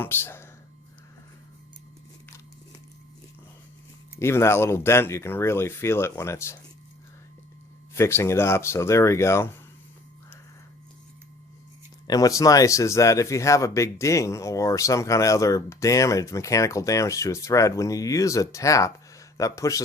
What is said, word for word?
Even that little dent, you can really feel it when it's fixing it up. So there we go. And what's nice is that if you have a big ding or some kind of other damage, mechanical damage to a thread, when you use a tap, that pushes